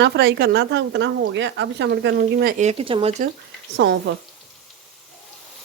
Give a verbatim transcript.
Fry करना था उतना हो गया। अब शामिल करूँगी मैं एक चम्मच सौंफ।